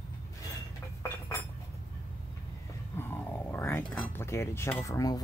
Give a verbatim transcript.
All right, complicated shelf removal.